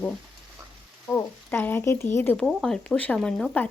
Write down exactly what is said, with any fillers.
ও তার আগে দিয়ে দেবো অল্প সামান্য